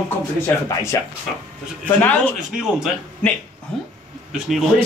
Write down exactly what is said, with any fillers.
Kom er eens even bij, zeg. Nou, dat is, is, niet rond, is niet rond, hè? Nee. Huh? Dat is niet rond.